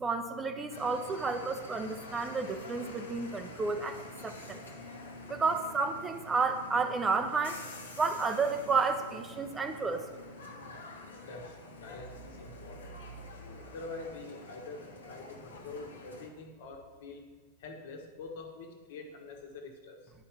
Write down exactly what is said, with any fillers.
Responsibilities also help us to understand the difference between control and acceptance because some things are, are in our hands while other requires patience and trust. That balance is important. Otherwise, we either try to control everything or feel helpless, both of which create unnecessary stress.